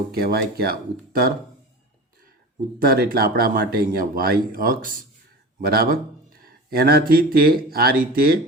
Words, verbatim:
કહેવાય કે આ ઉત્તર ઉત્તર એટલે આપણા માટે અહીંયા વાય અક્ષ, બરાબર. એનાથી તે આ રીતે